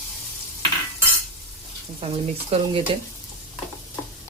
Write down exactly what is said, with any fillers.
चांगले मिक्स करून घेते.